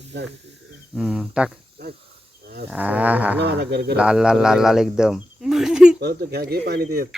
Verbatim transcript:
हम्म टाक. हा हा लाल लाल लाल लाल एकदम. परत घ्या घे पाणी त्याच्यात.